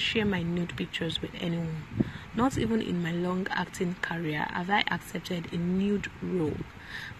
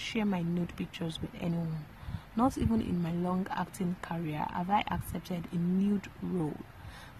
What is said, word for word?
share my nude pictures with anyone. Not even in my long acting career have I accepted a nude role.